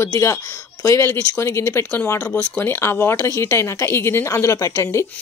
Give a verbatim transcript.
కొద్దిగా పొయ్యి వెలిగించుకొని గిన్నె పెట్టుకొని వాటర్ పోసుకొని ఆ వాటర్ హీట్ అయినాక ఈ గిన్నెని అందులో పెట్టండి.